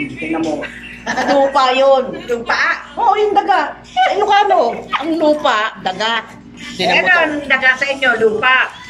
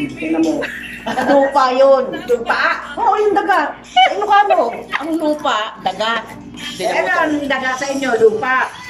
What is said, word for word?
Tingnan mo. Lupa yun. Lupa? Oo, yung daga. Sa Ilocano, ang lupa, daga. Meron daga sa inyo, lupa.